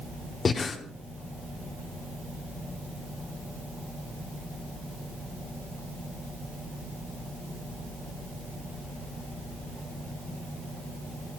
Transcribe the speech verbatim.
(no speech)